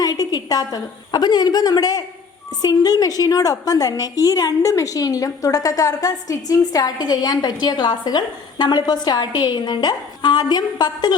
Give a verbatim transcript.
ആയിട്ട് കിട്ടാത്തത്. അപ്പോൾ ഞാനിപ്പോൾ നമ്മുടെ സിംഗിൾ മെഷീനോടൊപ്പം തന്നെ ഈ രണ്ട് മെഷീനിലും തുടക്കക്കാർക്ക് സ്റ്റിച്ചിങ് സ്റ്റാർട്ട് ചെയ്യാൻ പറ്റിയ ക്ലാസ്സുകൾ നമ്മളിപ്പോൾ സ്റ്റാർട്ട് ചെയ്യുന്നുണ്ട്. ആദ്യം പത്ത്